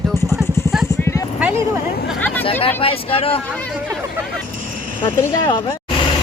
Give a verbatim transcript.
ખાઈ લીધું સકાર પાઈસ કરો છત્રી જાય હવે